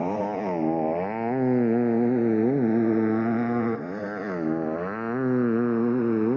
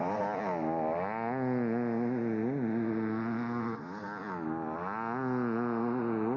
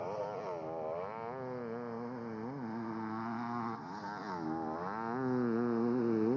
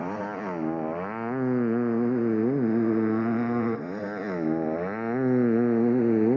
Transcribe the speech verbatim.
(no speech)